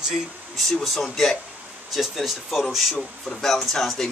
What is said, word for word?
See? You see what's on deck. Just finished the photo shoot for the Valentine's Day